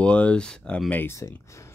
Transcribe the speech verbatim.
was amazing.